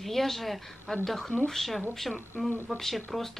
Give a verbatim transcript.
свежая, отдохнувшая. В общем, ну вообще просто